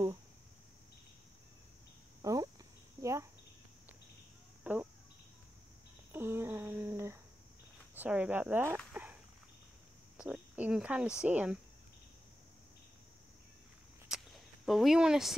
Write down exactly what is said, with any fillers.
Oh, yeah. Oh. And sorry about that. So you can kind of see him. But we want to see